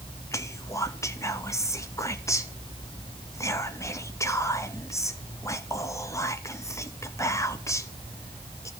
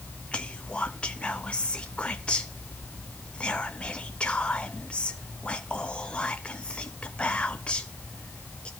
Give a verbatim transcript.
Do you want to know a secret? There are many times where all I can think about